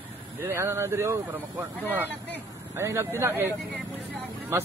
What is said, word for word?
Dili ana na diri og para makuha. Ito nga. Ayang labti na kay mas